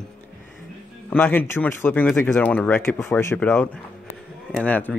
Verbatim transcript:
I'm not going to do too much flipping with it because I don't want to wreck it before I ship it out. And I have to